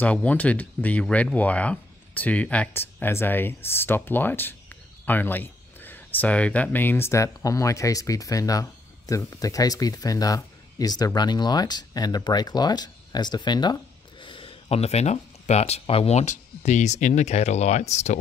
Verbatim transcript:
I wanted the red wire to act as a stoplight only. So that means that on my K-Speed fender, the, the K-Speed fender is the running light and the brake light as the fender, on the fender, but I want these indicator lights to